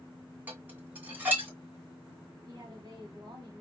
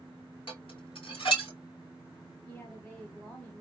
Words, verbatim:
He had a vague longing